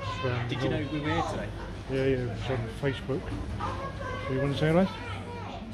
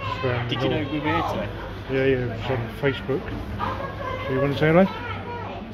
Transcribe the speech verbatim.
Um, Did you know we were here today? Yeah, yeah, it was on Facebook. So you want to say hello?